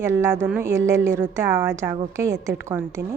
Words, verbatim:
ಎಲ್ಲದನ್ನು ಎಲ್ಲೆಲ್ಲಿರುತ್ತೆ ಆ ಜಾಗಕ್ಕೆ ಎತ್ತಿಟ್ಕೊತೀನಿ.